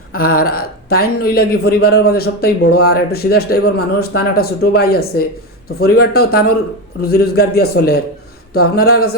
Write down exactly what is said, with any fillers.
আর তাইন ওই লাগি পরিবারের মাঝে সবটাই বড় আর একটু সিদাস টাইপের মানুষ, তার একটা ছোটো ভাই আছে, তো পরিবারটাও তানোর রুজি রোজগার দিয়া চলে। তো আপনারা কাছে